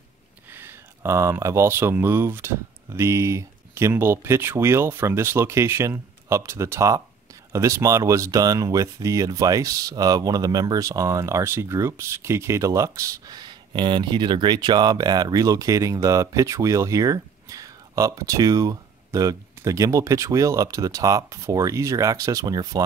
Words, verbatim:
Um, I've also moved the gimbal pitch wheel from this location up to the top. Uh, this mod was done with the advice of one of the members on R C Groups, K K Deluxe, and he did a great job at relocating the pitch wheel here up to the, the gimbal pitch wheel up to the top for easier access when you're flying.